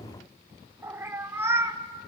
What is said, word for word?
(no speech)